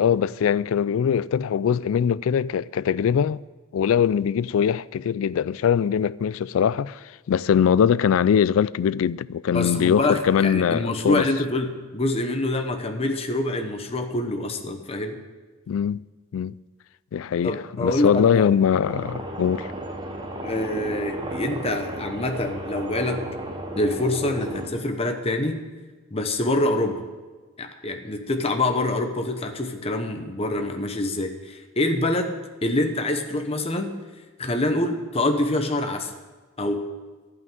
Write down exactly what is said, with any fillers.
اه بس يعني كانوا بيقولوا يفتتحوا جزء منه كده ك- كتجربة، ولقوا إنه بيجيب سياح كتير جدا، مش عارف ليه ما كملش بصراحة. بس الموضوع ده كان عليه إشغال كبير جدا، بس وكان خد بيوفر بالك كمان يعني آه، المشروع اللي انت فرص. بتقول جزء منه ده ما كملش ربع المشروع كله اصلا، فاهم؟ مم. مم. دي حقيقة، طب بس بقول لك على والله هم. حاجه. قول. آه، انت عامه لو جالك الفرصه انك هتسافر بلد تاني بس بره اوروبا، يعني تطلع بقى بره اوروبا وتطلع تشوف الكلام بره ماشي ازاي، ايه البلد اللي انت عايز تروح مثلا، خلينا نقول تقضي فيها شهر عسل او